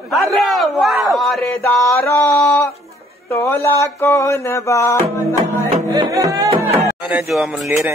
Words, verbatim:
अरे वारे दारो तोला कौन बनाए जो हम ले रहे हैं।